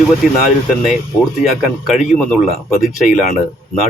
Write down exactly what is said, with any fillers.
ഇരുപത്തിനാലിൽ തന്നെ പൂർത്തിയാക്കാൻ കഴിയുമെന്നുള്ള പ്രതീക്ഷയിലാണ് നാട്ടുകാർ.